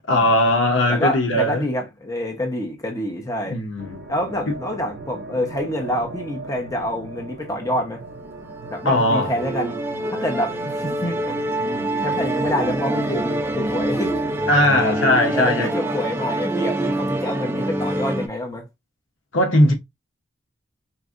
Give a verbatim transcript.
อ๋อเออแต่ก็ก็ดีนะแต่ก็ดีครับเออก็ดีก็ดีใช่อืมแล้วแบบนอกจากผมเออใช้เงินแล้วพี่มีแพลนจะเอาเงินนี้ไปต่อยอดไหมแบบอ๋อมีแผนแล้วกันถ้าเกิดแบบแค่แผนก็ไม่ได้จะเพราะมันคือคือหวยอ่าใช่ใช่ใช่คือหวยมาอย่างพี่อยากมีความคิดจะเอาเงินนี้ไปต่อยอดยังไงบ้างไหมก็จริง